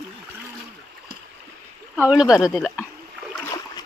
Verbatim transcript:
ಅವಳು ಬರೋದಿಲ್ಲ.